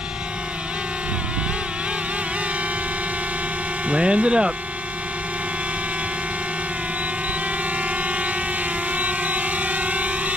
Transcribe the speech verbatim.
Land it up.